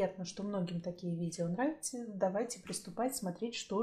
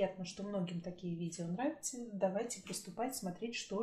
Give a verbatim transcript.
Понятно, что многим такие видео нравятся. Давайте приступать смотреть, что